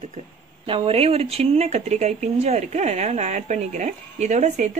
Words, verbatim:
நான் ஒரே ஒரு சின்ன கத்திரிக்காய் பிஞ்சா இருக்கு, அதனால நான் ஆட் பண்ணிக்கிறேன். இதோட சேர்த்து